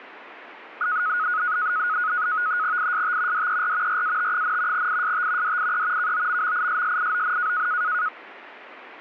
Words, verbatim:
(no speech)